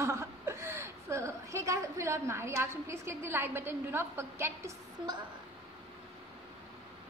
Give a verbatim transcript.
So hey guys, if you love my reaction, please click the like button. Do not forget to smile.